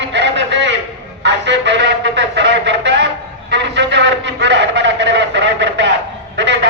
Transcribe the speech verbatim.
करत असेल असे पैलवान तिथे सराव करतात. दीडशेच्या वरती पुढे हनुमानाकडेला सराव करतात.